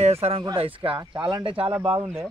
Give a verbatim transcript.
చేస్తారనుకుంటా ఇసుక చాలా అంటే చాలా బాగుండే